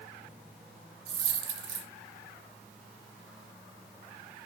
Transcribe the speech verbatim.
(no speech)